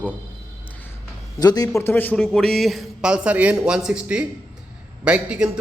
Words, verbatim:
যদি প্রথমে শুরু করি পালসার এন ওয়ান সিক্সটি বাইকটি কিন্তু